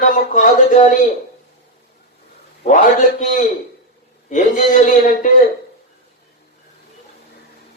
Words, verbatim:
కాదు గాని వాళ్ళకి ఏం చేయాలి అంటే